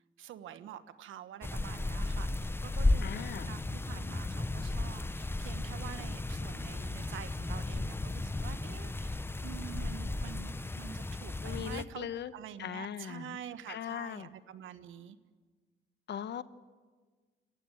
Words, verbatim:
สวยเหมาะกับเขา อะไรประมาณเนี้ยค่ะ ก็ ก็ดูอนา า ที่ผ่านมาเขาก็ชอบ เพียงแค่ว่าในส่วนใน ในใจของเราเองเราก็รู้สึกว่า เอ๊ะ อืม มัน มัน มันจะถูกไมหม มีเขา ลึก อะไรอย่ๆ างอา เงี้ย ใช่คค่่ะ ใช่ อะ ไรประมาณนี้ อ๋อ